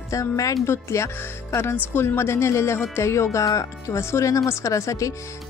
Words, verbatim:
त्या मॅट धुतल्या, कारण स्कूलमध्ये नेलेल्या होत्या योगा किंवा सूर्यनमस्कारासाठी.